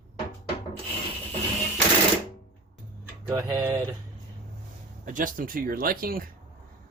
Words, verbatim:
Go ahead, adjust them to your liking.